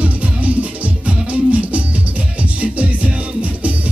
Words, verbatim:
(no speech)